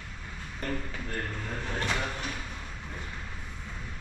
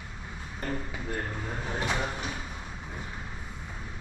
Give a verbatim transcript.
De